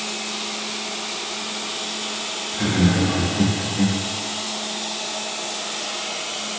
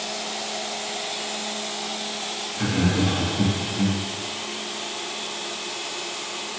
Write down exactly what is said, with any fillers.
(no speech)